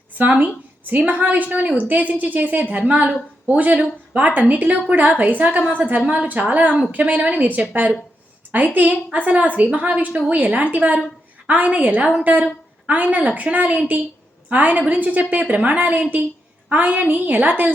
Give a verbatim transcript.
స్వామి, శ్రీ మహావిష్ణువుని ఉద్దేశించి చేసే ధర్మాలు, పూజలు, వాటన్నిటిలో కూడా వైశాఖ మాస ధర్మాలు చాలా ముఖ్యమైనవని మీరు చెప్పారు. అయితే అసలు ఆ శ్రీ మహావిష్ణువు ఎలాంటివారు? ఆయన ఎలా ఉంటారు? ఆయన లక్షణాలేంటి? ఆయన గురించి చెప్పే ప్రమాణాలేంటి? ఆయనని ఎలా తెలుసు?